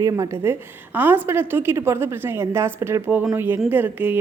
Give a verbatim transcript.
புரிய மாட்டுது. ஹாஸ்பிட்டல் தூக்கிட்டு போகிறது பிரச்சனை, எந்த ஹாஸ்பிட்டல் போகணும், எங்கே இருக்குது,